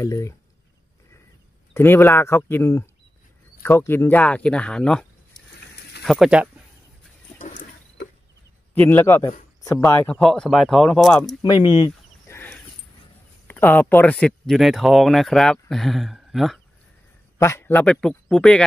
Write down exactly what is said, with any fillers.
เลยทีนี้เวลาเขากินเขากินหญ้ากินอาหารเนาะเขาก็จะกินแล้วก็แบบสบายกระเพาะสบายท้องนะเพราะว่าไม่มีเอ่อปรสิตอยู่ในท้องนะครับเนาะไปเราไปปลูกปูเป้กัน